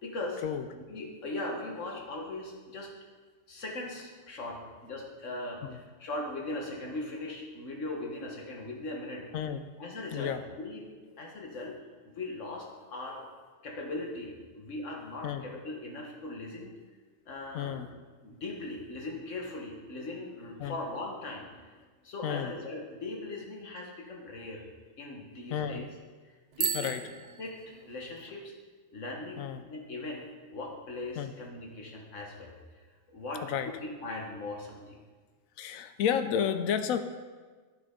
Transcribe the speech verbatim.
because True. we, yeah, we watch always just seconds short, just uh, Mm. short within a second. We finish video within a second, within a minute. Mm. As a result, Yeah. we as a result we lost our capability. We are not Mm. capable enough to listen uh, Mm. deeply, listen carefully, listen for Mm. a long time. So as a Mm. result, deep listening has become rare in these days. Mm. This can Right. affect relationships, learning, Mm. and even workplace Mm. communication as well. What would Right. you add more something? Yeah, the, that's a